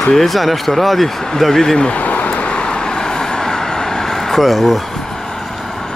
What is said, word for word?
Zvijezda nešto radi, da vidimo. Ko je ovo?